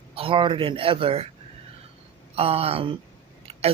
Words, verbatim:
harder than ever. Um,